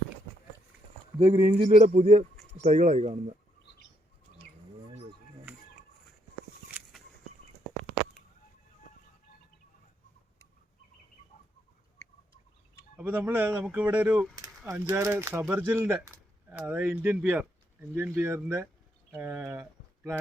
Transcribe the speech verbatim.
ഇത് ഗ്രീൻ ചില്ലിയുടെ പുതിയ തൈകളായി കാണുന്നത്. അപ്പോൾ നമ്മൾ നമുക്കിവിടെ ഒരു അഞ്ചാറ് സബർജിലിൻ്റെ, അതായത് ഇന്ത്യൻ പിയർ ഇന്ത്യൻ പിയറിൻ്റെ